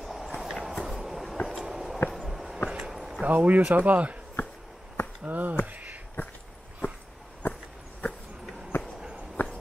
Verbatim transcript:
又要上班，唉。